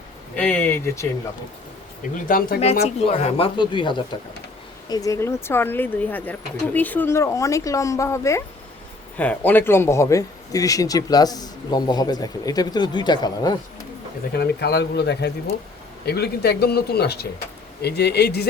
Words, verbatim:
এই যে চেইন লাতো, এগুলি দাম থাকবে মাত্র হ্যাঁ মাত্র দুই হাজার টাকা। এই যেগুলো হচ্ছে অনলি দুই হাজার, খুবই সুন্দর, অনেক লম্বা হবে। হ্যাঁ অনেক লম্বা হবে, তিরিশ ইঞ্চি প্লাস লম্বা হবে। দেখেন এটার ভিতরে দুইটা কালার, হ্যাঁ দেখেন আমি কালারগুলো দেখাই দিব। এগুলো কিন্তু একদম নতুন আসছে। এই যে এই ডিজাইন